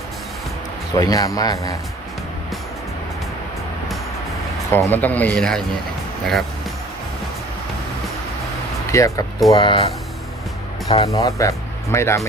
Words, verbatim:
สวยงามมากนะของมันต้องมีนะอย่างนี้นะครับเทียบกับตัวทานอสแบบไม่ดำ